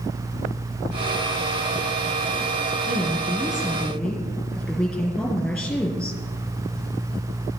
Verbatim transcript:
We went to use some baby after we came home with our shoes.